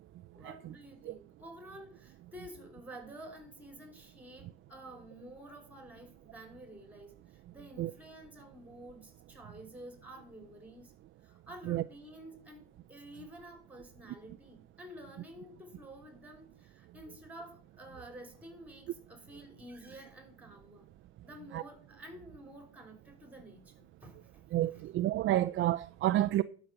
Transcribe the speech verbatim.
What do you think? Overall, this weather and season shape uh, more of our life than we realize. They influence our moods, choices, our memories, our Yes. routines, and even our personality. And learning to flow with them instead of uh, resting makes uh, feel easier and calmer. The more and more connected to the nature. Like, you know, like uh, on a global